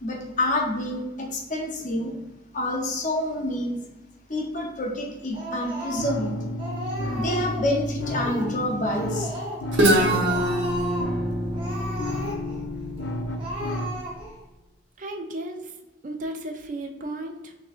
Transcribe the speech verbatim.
But art being expensive also means people protect it and preserve it. They have benefit and drawbacks. I guess that's a fair point.